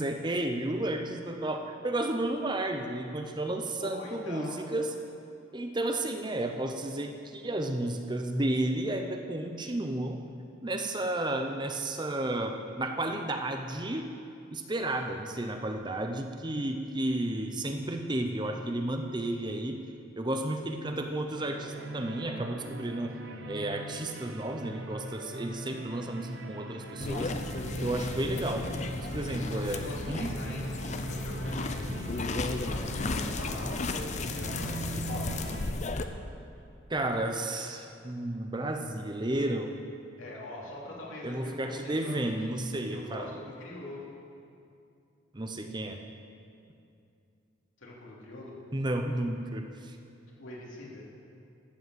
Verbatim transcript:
Sei, o Antes total. Eu gosto do Bruno Mars, ele continua lançando músicas. Então, assim, é, eu posso dizer que as músicas dele ainda continuam nessa, nessa, na qualidade esperada, não sei, na qualidade que, que sempre teve. Eu acho que ele manteve aí. Eu gosto muito que ele canta com outros artistas também, acabou descobrindo é, artistas novos, né? Ele gosta, ele sempre lança música com outras pessoas. Eu acho bem legal. Por exemplo, é, caras, hum, brasileiro, eu vou ficar te devendo, não sei, eu falo, não sei quem é. Você não foi o Criolo? Não, nunca. O Emicida?